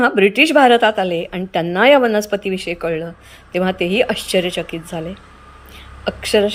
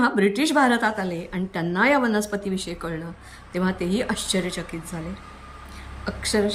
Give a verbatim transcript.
British भारतात आले आणि त्यांना या वनस्पतीविषयी कळलं तेव्हा तेही आश्चर्यचकित झाले. अक्षरशः